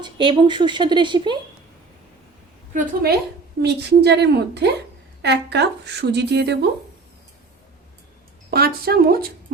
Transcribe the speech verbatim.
এবং সুস্বাদু রেসিপি। প্রথমে মিক্সিং জারের মধ্যে এক কাপ সুজি দিয়ে দেব, পাঁচ চামচ